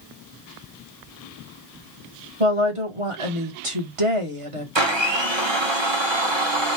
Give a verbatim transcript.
Well, I don't want any today, and I